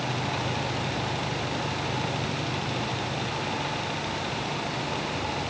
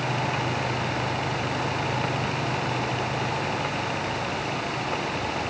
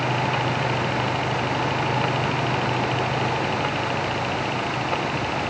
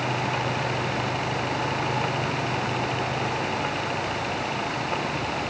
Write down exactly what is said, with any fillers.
(no speech)